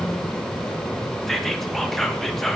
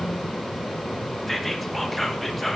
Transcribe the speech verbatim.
They need to walk out window.